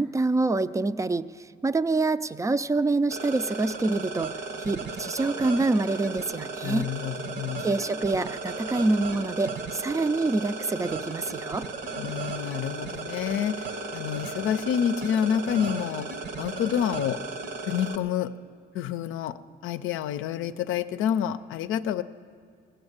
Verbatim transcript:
端を置いてみたり、窓辺や違う照明の下で過ごしてみると、非日常感が生まれるんですよね。なるほどね。軽食や温かい飲み物でさらにリラックスができますよ。ああ、なるほどね。あの、忙しい日常の中にもアウトドアを組み込む工夫のアイデアをいろいろいただいてどうもありがとうございます。